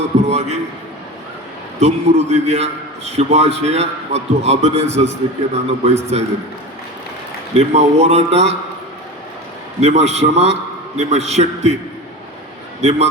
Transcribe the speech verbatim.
ಪರವಾಗಿ ತುಂಬ ಹೃದಯ ಶುಭಾಶಯ ಮತ್ತು ಅಭಿನಂದಿಸಲಿಕ್ಕೆ ನಾನು ಬಯಸ್ತಾ ಇದ್ದೇನೆ. ನಿಮ್ಮ ಹೋರಾಟ, ನಿಮ್ಮ ಶ್ರಮ, ನಿಮ್ಮ ಶಕ್ತಿ, ನಿಮ್ಮ